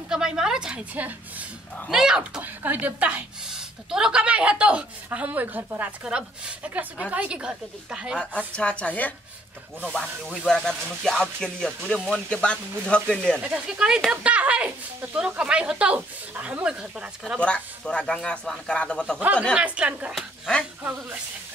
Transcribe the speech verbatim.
कमाई मारा चाहे छे नहीं आउट कर कह देवता है तो तोरो कमाई है तो हम ओइ घर पर राज करब एकरा से कहे कि घर के देवता है। अच्छा अच्छा है तो कोनो बात नहीं ओहि द्वारा का दोनों के आउट के लिए तोरे मन के बात बुझ के ले एकरा से कहे देवता है तो तोरो कमाई होतो हम ओइ घर पर राज करब। तोरा तोरा गंगा स्नान करा देब तो होतो ने। गंगा स्नान करा हैं हां गंगा स्नान